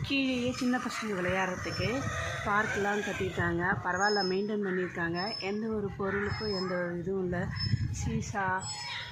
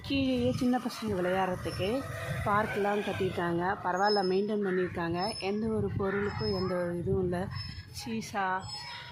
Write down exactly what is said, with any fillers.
கீழேயே சின்ன பசங்க விளையாடுறதுக்கு பார்க்லாம் கட்டியிருக்காங்க. பரவாயில்ல, மெயின்டைன் பண்ணியிருக்காங்க. எந்த ஒரு பொருளுக்கும் எந்த ஒரு இதுவும் இல்லை. சீசா